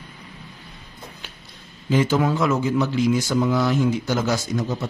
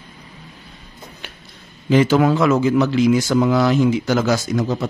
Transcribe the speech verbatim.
Ganito mga kalugit maglinis sa mga hindi talaga as in